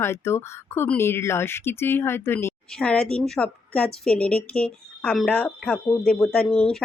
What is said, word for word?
হয়তো খুব নির্লস, কিছুই হয়তো নেই। সারাদিন সব কাজ ফেলে রেখে আমরা ঠাকুর দেবতা নিয়েই